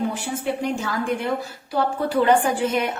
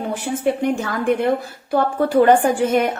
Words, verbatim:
emotions पे अपने ध्यान दे रहे हो तो आपको थोड़ा सा जो है